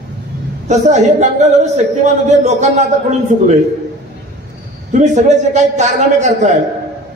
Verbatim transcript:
तसं हे गंगाधर शक्तिमान लोकांना आता कळून चुकलंय. तुम्ही सगळे जे काही कारनामे करताय